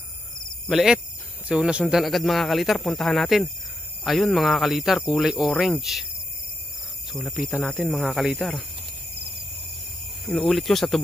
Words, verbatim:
Maliit. So nasundan agad mga kalitar, puntahan natin. Ayun mga kalitar, kulay orange. So lapitan natin mga kalitar. Inuulit ko sa tubo.